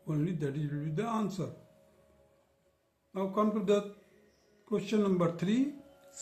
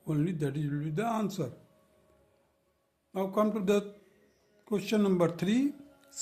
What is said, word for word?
Only that is will be the answer. Now come to the question number three.